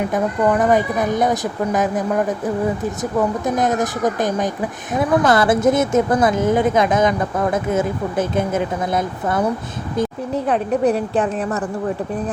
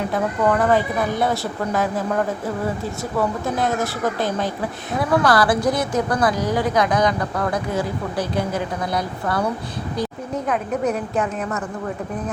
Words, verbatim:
അപ്പോൾ പോണ വഴിക്ക് നല്ല വിശപ്പുണ്ടായിരുന്നു. നമ്മളവിടെ തിരിച്ച് പോകുമ്പോൾ തന്നെ ഏകദേശം ഒരു ടൈം ആയിക്കണം. അങ്ങനെ നമ്മൾ മാറഞ്ചേരി എത്തിയപ്പോൾ നല്ലൊരു കട കണ്ടപ്പോൾ അവിടെ കയറി ഫുഡ് കഴിക്കാൻ കയറിയിട്ട് നല്ല അൽഫാമും പിന്നെ ഈ കടൻ്റെ പേര് എനിക്കറിയാൻ ഞാൻ മറന്നു പോയിട്ട് പിന്നെ